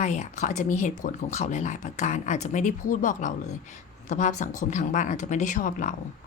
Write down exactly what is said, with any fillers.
อ่ะเขาอาจจะมีเหตุผลของเขาหลายๆประการอาจจะไม่ได้พูดบอกเราเลยสภาพสังคมทางบ้านอาจจะไม่ได้ชอบเรา